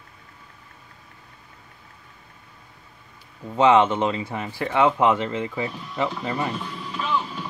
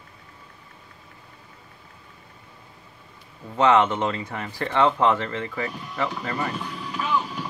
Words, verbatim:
Wow, the loading times. Here, I'll pause it really quick. Oh, never mind.